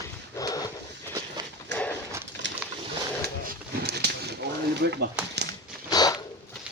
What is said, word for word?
Oh, ni Bert ba?